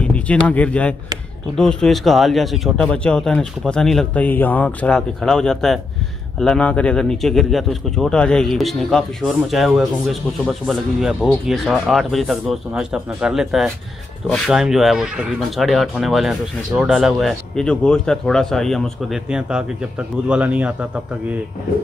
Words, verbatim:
नीचे ना गिर जाए। तो दोस्तों इसका हाल जैसे छोटा बच्चा होता है ना, इसको पता नहीं लगता, ये यहाँ अक्सर आके खड़ा हो जाता है। अल्लाह ना करे अगर नीचे गिर गया तो इसको चोट आ जाएगी। इसने काफ़ी शोर मचाया हुआ है क्योंकि इसको सुबह सुबह लगी हुई है भूख। ये आठ बजे तक दोस्तों नाश्ता अपना कर लेता है। तो अब टाइम जो है वो तकरीबन साढ़े आठ होने वाले हैं, तो उसने शोर डाला हुआ है। ये जो गोश्त है थोड़ा सा ही हम उसको देते हैं ताकि जब तक दूध वाला नहीं आता तब तक ये